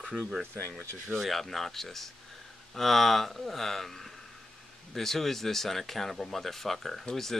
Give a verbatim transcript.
Kruger thing, which is really obnoxious. Uh, um, because who is this unaccountable motherfucker? Who is this?